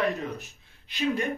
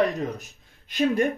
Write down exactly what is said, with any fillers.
ayırıyoruz. Şimdi